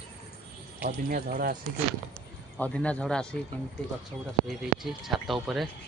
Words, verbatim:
ଅଦିନିଆ ଝଡ଼ ଆସିକି ଅଦିନିଆ ଝଡ଼ ଆସିକି କେମିତି ଗଛ ଗୁଡ଼ା ଶୋଇ ଦେଇଛି ଛାତ ଉପରେ।